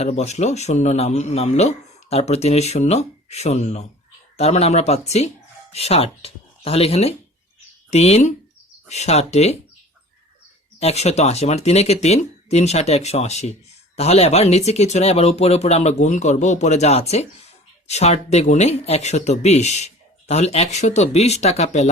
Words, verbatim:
বসলো, শূন্য নাম নামলো, তারপর তিনের শূন্য শূন্য, তার মানে আমরা পাচ্ছি ষাট। তাহলে এখানে তিন ষাটে একশত আশি, মানে তিনেকে তিন, তিন ষাটে একশো আশি। তাহলে আবার নিচে কিছু নাই, আবার উপরে উপরে আমরা গুণ করব, উপরে যা আছে ষাট দিয়ে গুণে একশত বিশ, তাহলে একশত বিশ টাকা পেলাম।